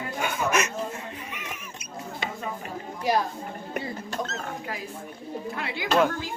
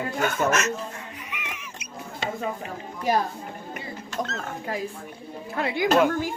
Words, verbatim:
Yeah. Oh, guys. Connor, do you remember what? me